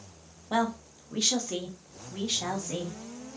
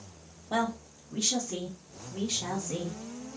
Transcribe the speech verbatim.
Well, we shall see. We shall see.